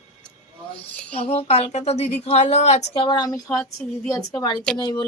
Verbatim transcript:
দেখো কালকে তো দিদি খাওয়ালো, আজকে আবার আমি খাওয়াচ্ছি। দিদি আজকে বাড়িতে নেই বলে